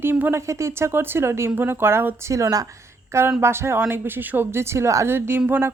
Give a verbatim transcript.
ডিম ভুনা খেতে ইচ্ছা করছিল, ডিম ভুনা করা হচ্ছিল না, কারণ বাসায় অনেক বেশি সবজি ছিল। আর যদি ডিম ভুনা